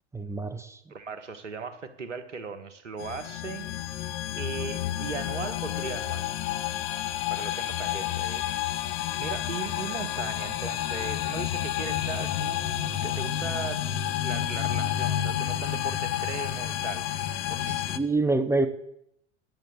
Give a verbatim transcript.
En marzo. En marzo se llama Festival Quelonios. Lo hacen eh, bianual o trianual, para que lo tenga pendiente. Mira, y, y montaña, entonces, no dice que quiere estar, que te gusta la, la relación, o sea, que no está en deporte extremo y tal. Por si. Sí, me, me